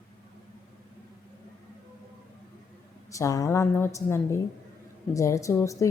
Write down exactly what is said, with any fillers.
చాలా అందం వచ్చిందండి. జడ చూస్తూ